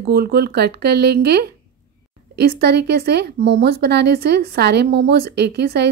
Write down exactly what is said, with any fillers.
गोल गोल cut कर लेंगे। इस तरीके से मोमोज बनाने से सारे मोमोज एक ही साइज